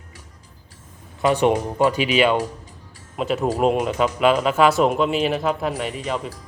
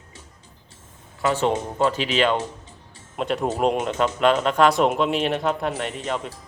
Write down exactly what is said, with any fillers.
ค่าส่งก็ทีเดียวมันจะถูกลงนะครับแล้วราคาส่งก็มีนะครับท่านไหนที่จะเอาไป